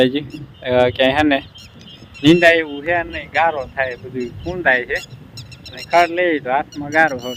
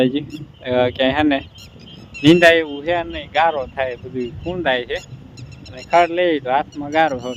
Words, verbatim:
ક્યાંય હે ને નીંદાય એવું છે ને ગારો થાય બધું કુંદાય છે અને ખડ લેવી તો હાથમાં ગારો